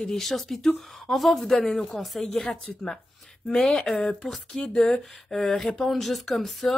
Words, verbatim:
des choses pis tout, on va vous donner nos conseils gratuitement. Mais euh, pour ce qui est de euh, répondre juste comme ça,